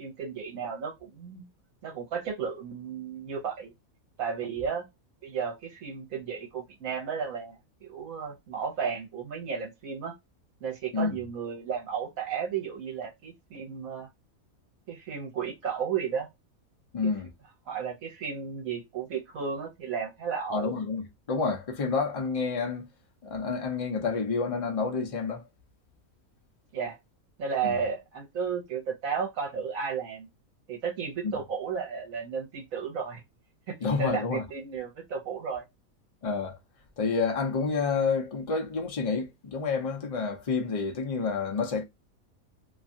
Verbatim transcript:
phim kinh dị nào nó cũng nó cũng có chất lượng như vậy. Tại vì á bây giờ cái phim kinh dị của Việt Nam nó đang là kiểu ờ, mỏ vàng của mấy nhà làm phim á, nên sẽ có Ừ. nhiều người làm ẩu tả, ví dụ như là cái phim ờ, cái phim Quỷ Cẩu gì đó, Ừ. cái hoặc là cái phim gì của Việt Hương á thì làm khá là Ờ đúng ẩu. rồi, đúng rồi. Đúng rồi, cái phim đó anh nghe anh anh anh, anh nghe người ta review anh anh, anh đâu có đi xem đâu. Dạ, nên Ừ. là anh cứ kiểu tỉnh táo coi thử ai làm, thì tất nhiên Ừ. Victor Vũ là là nên tin tưởng rồi, Đúng nên rồi, đặt đúng niềm rồi. tin vào Victor Vũ rồi. Ờ, thì à, anh cũng à, cũng có giống suy nghĩ giống em á, tức là phim thì tất nhiên là nó sẽ